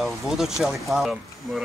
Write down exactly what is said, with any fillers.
В будучи, ali hvala.